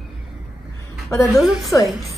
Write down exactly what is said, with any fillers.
Vou dar duas opções.